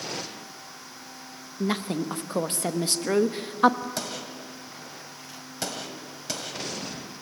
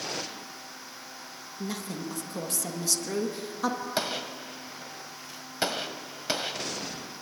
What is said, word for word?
Nothing, of course, said Miss Drew. Up.